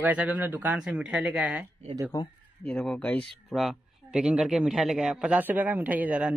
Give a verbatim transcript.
Guys अभी हमने दुकान से मिठाई लेके आया है। ये देखो ये देखो गाइस पूरा पैकिंग करके मिठाई लेके आया। पचास रुपए का मिठाई है, ज्यादा